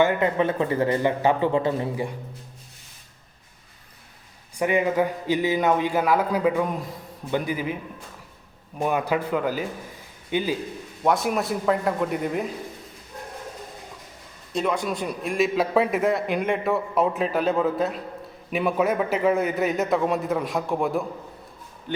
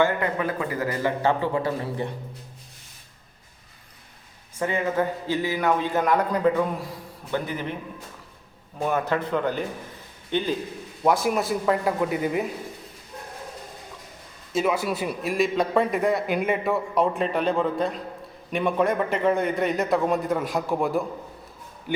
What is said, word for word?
Fire ಟೈಪಲ್ಲೇ ಕೊಟ್ಟಿದ್ದಾರೆ ಎಲ್ಲ top two bottom ನಿಮಗೆ. ಸರಿ, ಹಾಗಾದರೆ ಇಲ್ಲಿ ನಾವು ಈಗ ನಾಲ್ಕನೇ ಬೆಡ್ರೂಮ್ ಬಂದಿದ್ದೀವಿ, ಥರ್ಡ್ ಫ್ಲೋರಲ್ಲಿ. ಇಲ್ಲಿ ವಾಷಿಂಗ್ ಮಷಿನ್ ಪಾಯಿಂಟ್ನ ಕೊಟ್ಟಿದ್ದೀವಿ. ಇಲ್ಲಿ ವಾಷಿಂಗ್ ಮಿಷಿನ್, ಇಲ್ಲಿ ಪ್ಲಗ್ ಪಾಯಿಂಟ್ ಇದೆ, ಇನ್ಲೆಟು ಔಟ್ಲೆಟ್ ಅಲ್ಲೇ ಬರುತ್ತೆ. ನಿಮ್ಮ ಕೊಳೆ ಬಟ್ಟೆಗಳು ಇದ್ದರೆ ಇಲ್ಲೇ ತೊಗೊಂಬಂದಿದ್ರಲ್ಲಿ ಹಾಕ್ಕೋಬೋದು.